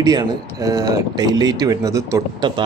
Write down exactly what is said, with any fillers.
ാണ് tail light വരുന്നത് തൊട്ട